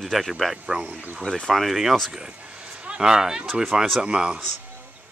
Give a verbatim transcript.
detector back from them before they find anything else good. Alright, until we find something else.